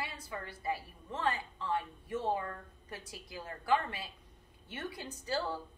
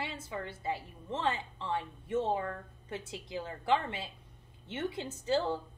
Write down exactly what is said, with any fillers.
transfers that you want on your particular garment, you can still